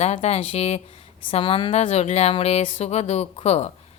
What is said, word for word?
पदार्थांशी संबंध जोडल्यामुळे सुखदुःख